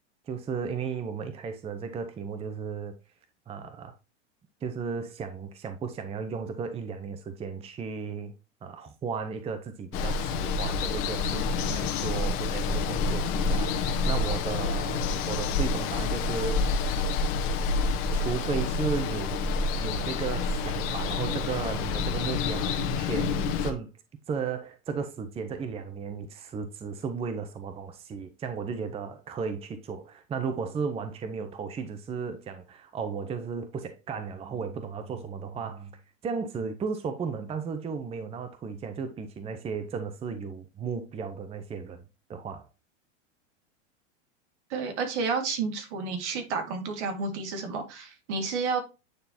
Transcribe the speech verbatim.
就是因为我们一开始的这个题目就是，呃，就是想想不想要用这个一两年时间去呃换一个自己比较喜欢的一个事情来做现在这个工作。那我的我的最终答案就是，除非是你有这个想法，然后这个你的这个目标很明确，你这这这个时间这一两年你辞职是为了什么东西？这样我就觉得可以去做。那如果是完全没有头绪，只是讲哦，我就是不想干了，然后我也不懂要做什么的话，这样子不是说不能，但是就没有那么推荐。就是比起那些真的是有目标的那些人的话。对，而且要清楚你去打工度假的目的是什么。你是要